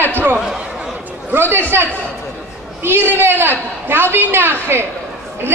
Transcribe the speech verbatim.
რომ როდესაც პირველად დავინახე